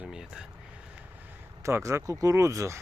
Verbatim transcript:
розумієте. Так, за кукурудзу